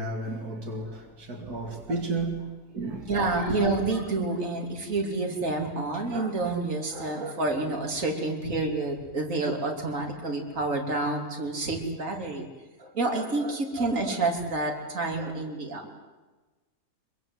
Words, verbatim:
have an auto shut off feature? Yeah, you know, they do. And if you leave them on and don't use them for, you know, a certain period, they'll automatically power down to save battery. You know, I think you can adjust that time in the app.